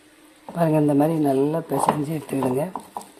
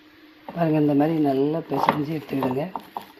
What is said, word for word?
பாருங்கள், இந்த மாதிரி நல்லா பிசைஞ்சு எடுத்துக்கிடுங்க.